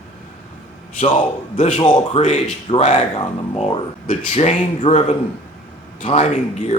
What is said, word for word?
So this all creates drag on the motor. The chain-driven timing gear